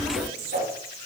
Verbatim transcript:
(no speech)